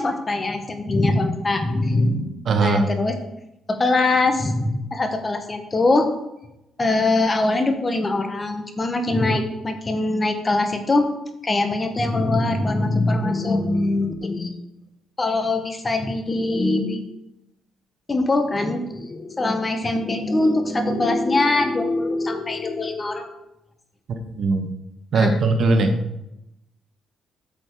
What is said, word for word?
swasta ya, S M P-nya swasta. Nah terus ke kelas, satu kelasnya tuh uh, awalnya dua puluh lima orang, cuma makin naik makin naik kelas itu kayak banyak tuh yang keluar, keluar masuk keluar masuk. Jadi kalau bisa disimpulkan selama S M P itu untuk satu kelasnya dua puluh sampai dua puluh lima orang. Nah, tunggu dulu nih.